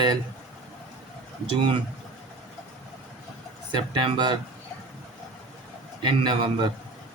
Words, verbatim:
April, June, September, and November.